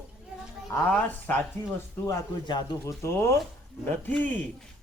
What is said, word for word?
આ સાચી વસ્તુ, આ કોઈ જાદુ હોતો નથી.